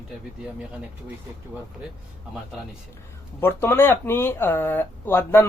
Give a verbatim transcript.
Interview দিয়ে আমি এখানে একটু বসে একটু বার করে আমার তারা নিছে। বর্তমানে আপনি ওয়াদনান